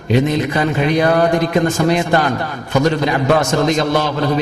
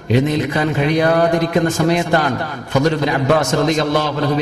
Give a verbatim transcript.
എഴുന്നേൽക്കാൻ കഴിയാതിരിക്കുന്ന സമയത്താണ് Fadl Ibn Abbas റളിയല്ലാഹു അൻഹു